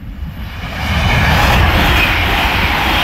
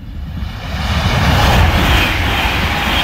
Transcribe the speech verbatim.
(no speech)